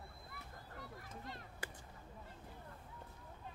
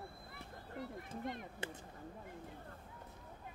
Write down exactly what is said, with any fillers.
现场出现的可能